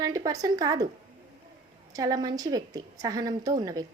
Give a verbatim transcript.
అలాంటి పర్సన్ కాదు, చాలా మంచి వ్యక్తి, సహనంతో ఉన్న వ్యక్తి.